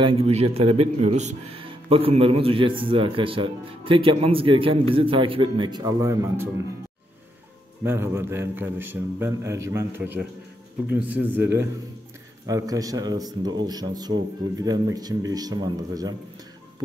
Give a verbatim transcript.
Herhangi bir ücret talep etmiyoruz. Bakımlarımız ücretsizdir arkadaşlar. Tek yapmanız gereken bizi takip etmek. Allah'a emanet olun. Merhaba değerli kardeşlerim. Ben Ercüment Hoca. Bugün sizlere arkadaşlar arasında oluşan soğukluğu gidermek için bir işlem anlatacağım.